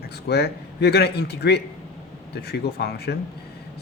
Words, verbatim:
x squared. We're going to integrate the trigo function.